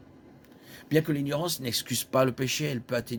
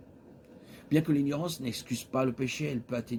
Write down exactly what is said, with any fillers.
Bien que l'ignorance n'excuse pas le péché, elle peut atténuer